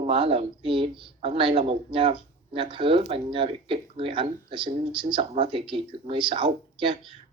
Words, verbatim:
má là thì ông này là một nhà nhà thơ và nhà viết kịch người Anh, là sinh sinh sống vào thế kỷ thứ mười sáu nha.